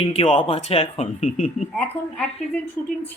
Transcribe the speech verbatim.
কি অফ আছে এখন? এখন অ্যাট প্রেজেন্ট শুটিং